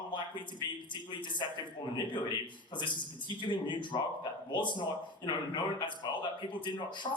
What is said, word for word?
unlikely to be particularly deceptive or manipulative, because this is a particularly new drug that was not, you know, known as well, that people did not trust.